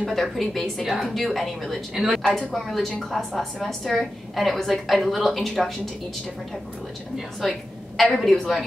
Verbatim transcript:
but they're pretty basic. Yeah. You can do any religion. And like, I took one religion class last semester, and it was like a little introduction to each different type of religion. Yeah. So like everybody was learning